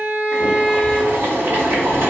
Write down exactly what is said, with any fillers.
(no speech)